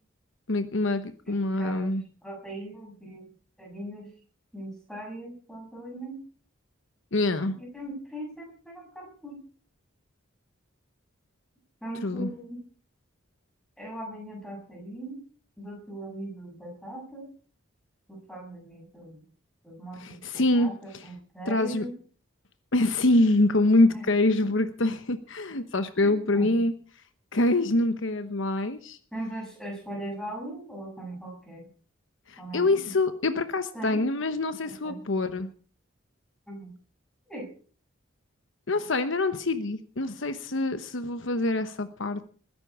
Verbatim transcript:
Uma, uma, uma- Vegetais, proteínas e vitaminas necessárias para os alimentos. Yeah, E temos que sempre comer um bocado de tudo. Portanto, true. eu amanhã está a sair, dou-te o amido de batata, tu fazes amido de montes de Sim, batata com trazes queijo. sim, com muito queijo, porque tem. Sabes que eu, para mim, queijo nunca é demais. Tens as, as folhas de alho ou também qualquer? Ou Eu não? isso, eu por acaso tenho, Tem? mas não sei se vou Ok. pôr. Uhum. É, Não sei, ainda não decidi. Não sei se, se vou fazer essa parte.